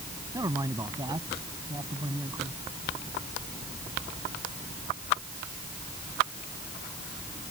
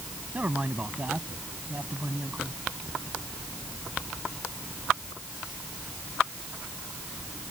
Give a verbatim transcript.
Never mind about that. You have to blend in close.